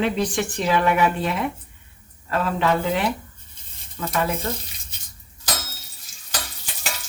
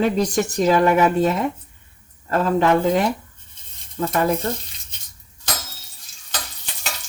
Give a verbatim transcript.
मैंने बीच से चीरा लगा दिया है। अब हम डाल दे रहे हैं मसाले को।